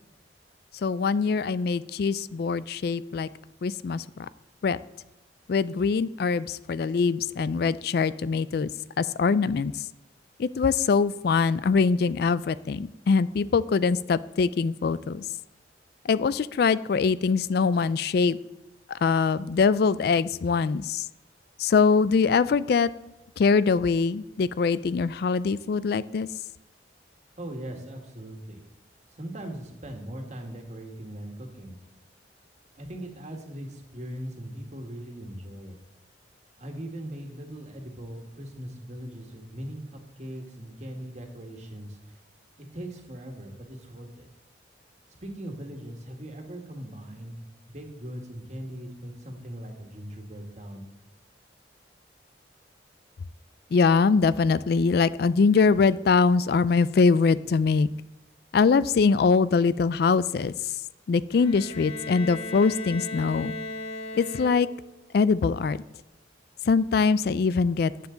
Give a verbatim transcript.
So one year I made cheese board shaped like a Christmas wrap, wreath, with green herbs for the leaves and red cherry tomatoes as ornaments. It was so fun arranging everything, and people couldn't stop taking photos. I've also tried creating snowman shaped uh, deviled eggs once. So, do you ever get carried away decorating your holiday food like this? Oh, yes, absolutely. Sometimes I spend more time decorating than cooking. I think it adds to the experience and people really enjoy it. I've even made little edible Christmas villages with mini cupcakes and candy decorations. It takes forever, but it's worth it. Speaking of villages, have you ever combined baked goods and candy to make something like a gingerbread town? Yeah, definitely. Like a gingerbread towns are my favorite to make. I love seeing all the little houses, the candy streets, and the frosting snow. It's like edible art. Sometimes I even get